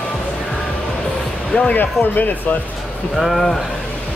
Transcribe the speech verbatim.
You only got four minutes left. uh,